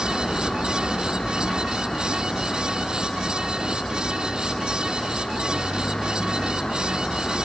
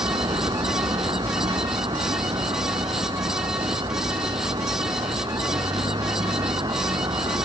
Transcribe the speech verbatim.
(no speech)